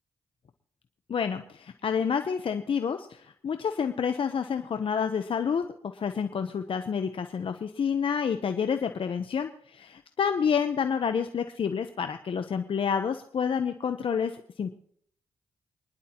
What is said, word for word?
Bueno, además de incentivos, muchas empresas hacen jornadas de salud, ofrecen consultas médicas en la oficina y talleres de prevención. También dan horarios flexibles para que los empleados puedan ir controles sin